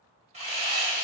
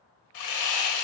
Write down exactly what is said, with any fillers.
(no speech)